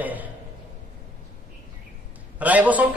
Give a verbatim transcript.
ribosome